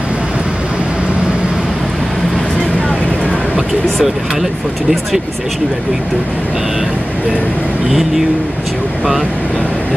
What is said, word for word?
Okay, so the highlight for today's trip is actually we are going to uh, the Yilu Geopark. Uh,